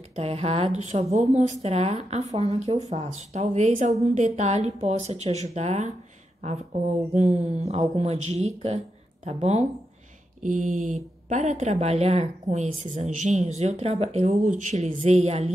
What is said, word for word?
que tá errado, só vou mostrar a forma que eu faço. Talvez algum detalhe possa te ajudar, algum, alguma dica, tá bom? E para trabalhar com esses anjinhos, eu, traba, eu utilizei a linha